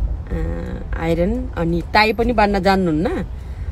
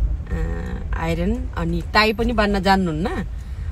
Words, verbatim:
iron अनि tie पनि बान्न जान्नुहुन्न